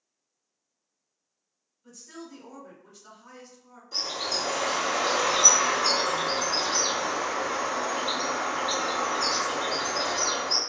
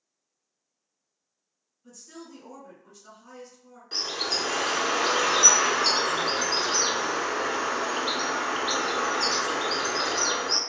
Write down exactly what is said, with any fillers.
But still the orbit which the highest part